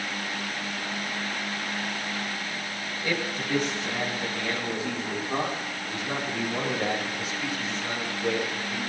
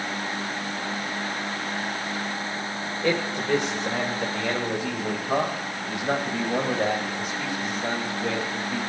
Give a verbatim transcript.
If to this is added that the animal is easily caught, it is not to be wondered at if the species is on its way up the